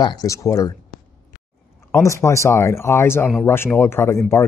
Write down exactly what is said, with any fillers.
back this quarter. On the supply side, eyes on a Russian oil product embargo